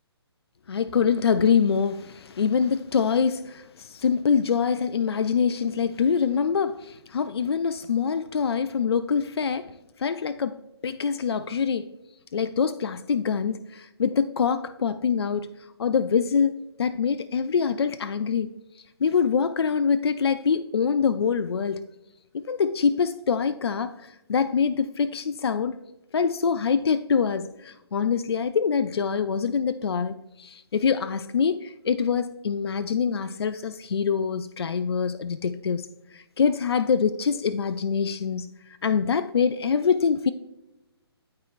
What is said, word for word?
I couldn't agree more. Even the toys, simple joys and imaginations. Like, do you remember how even a small toy from local fair felt like a biggest luxury? Like those plastic guns with the cork popping out, or the whistle that made every adult angry. We would walk around with it like we owned the whole world. Even the cheapest toy car that made the friction sound felt so high tech to us. Honestly, I think that joy wasn't in the toy. If you ask me, it was imagining ourselves as heroes, drivers, or detectives. Kids had the richest imaginations, and that made everything feel